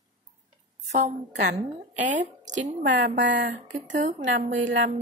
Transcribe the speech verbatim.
Phong cảnh F chín ba ba kích thước năm mươi lăm